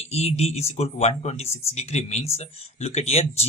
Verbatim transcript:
E D is equal to one hundred twenty-six degree means, look at here, G